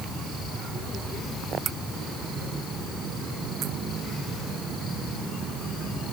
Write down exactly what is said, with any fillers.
(no speech)